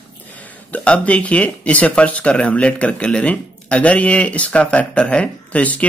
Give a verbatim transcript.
तो अब देखिए इसे फर्स्ट कर रहे हैं हम, लेट करके ले रहे हैं। अगर ये इसका फैक्टर है तो इसके